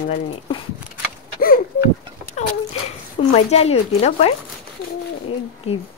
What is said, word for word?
मजा आली होती ना पण.